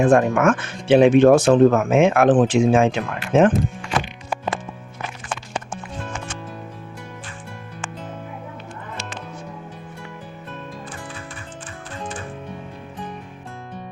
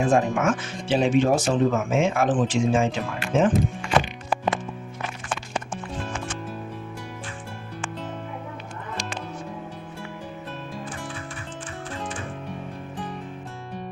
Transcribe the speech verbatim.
ခန်းစာတွေမှာပြန်လည်ပြီးတော့ဆုံးတွေ့ပါမယ်အားလုံးကိုကျေးဇူးများတင်ပါတယ်ခင်ဗျာ